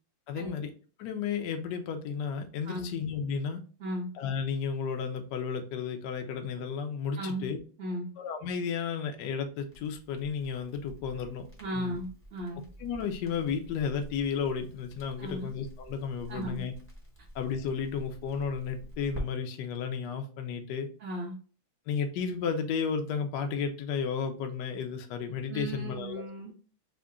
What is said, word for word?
அதே ம். மாரி எப்படியுமே எப்படி பார்த்தீங்கன்னா, ஆ. எந்திரிச்சீங்க அப்படின்னா, ம். அ நீங்க உங்களோட அந்த பல் விளக்குறது, காலை கடன் இதெல்லாம் ஆ. முடிச்சுட்டு, ம். ஒரு அமைதியான இடத்த சூஸ் பண்ணி நீங்க வந்துட்டு உட்காந்துரணும். ஆ. ம். ஆ. முக்கியமான விஷயமா வீட்ல ஏதாவது டிவிலாம் ஓடிட்டு இருந்துச்சுன்னா, அவங்க ஆ. கிட்ட கொஞ்சம் சவுண்ட கம்மி ஆ. பண்ணுங்க. அப்படி சொல்லிட்டு உங்க ஃபோனோட நெட்டு இந்த மாரி விஷயங்கள்லாம் நீங்க ஆஃப் பண்ணிட்டு, ஆ. நீங்க டிவி பார்த்துட்டே ஒருத்தவங்க பாட்டு கேட்டுட்டு நான் யோகா பண்ணேன். இது சாரி மெடிடேஷன் பண்ணேன்லாம் ம்.